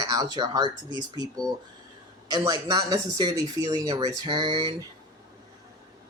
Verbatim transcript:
out your heart to these people and like not necessarily feeling a return,